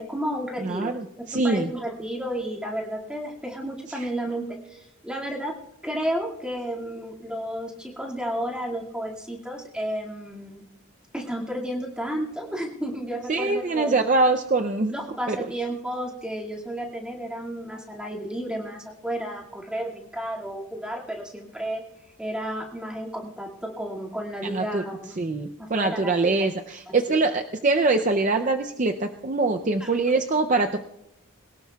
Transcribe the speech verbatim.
Es como un retiro, Claro, es tu parece sí. un retiro y la verdad te despeja mucho también la mente. La verdad creo que, mm, los chicos de ahora, los jovencitos, em, están perdiendo tanto. Yo Sí, recuerdo vienen que cerrados con los pero pasatiempos que yo solía tener eran más al aire libre, más afuera, correr, brincar o jugar, pero siempre era más en contacto con con la la vida natu sí, con la afuera, la vida. naturaleza. Es que lo es que lo de salir a andar bicicleta como tiempo libre es como para to